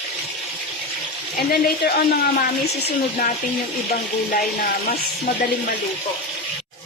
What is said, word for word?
And then later on mga mami, susunod natin yung ibang gulay na mas madaling maluto.